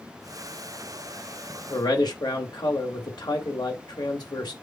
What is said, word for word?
A reddish-brown color with a tiger-like transverse